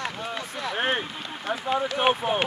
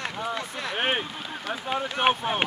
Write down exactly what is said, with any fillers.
Hey, hij staat het zo voor.